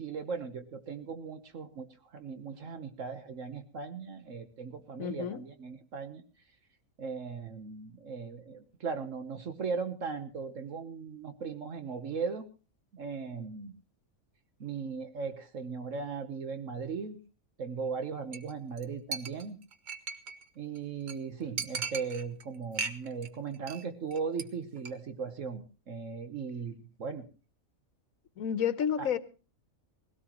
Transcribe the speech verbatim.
Chile, bueno, yo, yo tengo muchos, muchos, ami- muchas amistades allá en España, eh, tengo familia Ujú. también en España. Eh, eh, claro, no, no sufrieron tanto. Tengo unos primos en Oviedo. eh, Mi ex señora vive en Madrid. Tengo varios amigos en Madrid también. Y sí, este, como me comentaron que estuvo difícil la situación. Eh, y bueno, Yo tengo ah, que